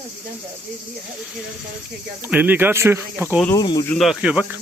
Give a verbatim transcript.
Elini kaç şu. Bak o da oğlum ucunda akıyor bak.